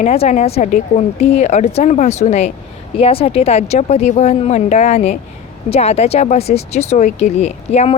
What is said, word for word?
येण्या जाण्यासाठी कोणतीही अडचण भासू नये यासाठी राज्य परिवहन मंडळाने जादाच्या बसेसची सोय केली आहे. यामुळे